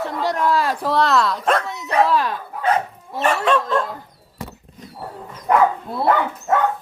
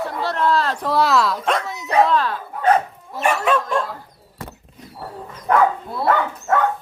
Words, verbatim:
손들어. 좋아. 기분이 좋아. 어이, 어이. 어.